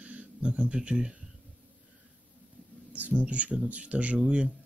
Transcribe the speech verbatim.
на компьютере смотришь, когда цвета живые.